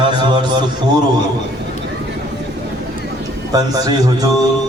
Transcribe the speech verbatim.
वर्ष पूर्व पंच श्री हुजूर